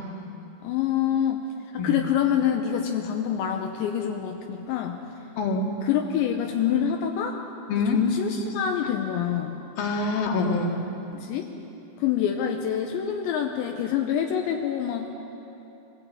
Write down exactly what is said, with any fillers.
어. 아 그래 그러면은 네가 지금 방금 말한 거 되게 좋은 것 같으니까 어. 그렇게 얘가 정리를 하다가 응? 점심시간이 된 거야. 아, 어어. 그치? 그럼 얘가 이제 손님들한테 계산도 해줘야 되고 막